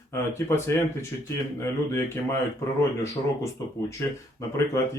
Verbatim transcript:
ті пацієнти чи ті люди, які мають природню широку стопу, чи, наприклад,